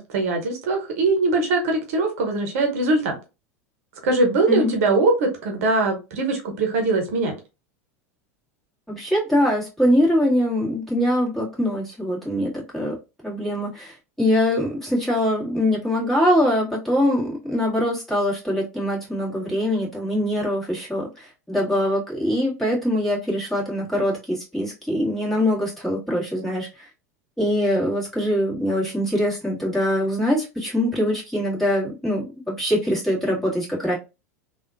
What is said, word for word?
обстоятельствах, и небольшая корректировка возвращает результат. Скажи, был ли у Мгм. тебя опыт, когда привычку приходилось менять? Вообще, да, с планированием дня в блокноте вот у меня такая проблема. Я сначала мне помогала, а потом, наоборот, стала, что ли, отнимать много времени там и нервов еще вдобавок. И поэтому я перешла там на короткие списки, и мне намного стало проще, знаешь. И вот скажи, мне очень интересно тогда узнать, почему привычки иногда, ну, вообще перестают работать как раньше.